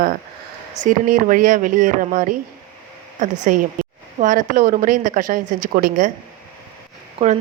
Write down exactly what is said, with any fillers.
சிறுநீர் வழியாக வெளியேற மாதிரி அது செய்யும். வாரத்தில் ஒரு முறை இந்த கஷாயம் செஞ்சு குடிங்க. குழந்தை